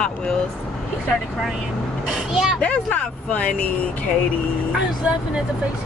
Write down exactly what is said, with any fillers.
Hot Wheels. He started crying. Yeah. That's not funny, Katie. I was laughing at the face.